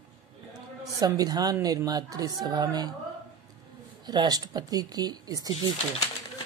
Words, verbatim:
संविधान निर्मात्री सभा में राष्ट्रपति की स्थिति को